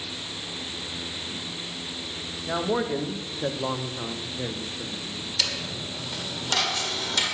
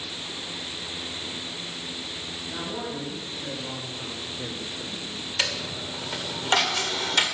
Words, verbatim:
"Now, Morgan," said Long Tom very sternly.